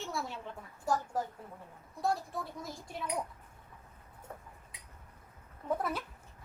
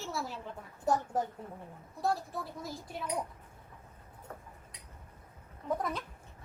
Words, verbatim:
구가 뭐냐고 그랬잖아. 구더하기 구더하기 구는 뭐냐고. 구더하기 구더하기 구는 이십칠이라고. 못 들었냐?